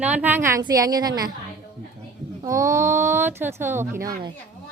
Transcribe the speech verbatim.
นอนพังหางเสียงอยู่ทางน่ะโอ้โธ่ๆพี่น้องเลย